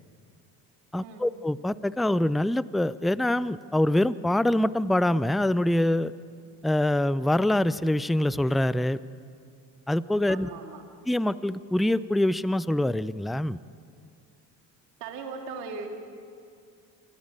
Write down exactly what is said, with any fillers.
அப்போ பார்த்தாக்கா, அவரு நல்ல ப ஏன்னா அவரு வெறும் பாடல் மட்டும் பாடாம, அதனுடைய அ வரலாறு சில விஷயங்கள சொல்றாரு. அதுபோக எளிய மக்களுக்கு புரியக்கூடிய விஷயமா சொல்லுவாரு இல்லைங்களா? கதை ஓட்டம்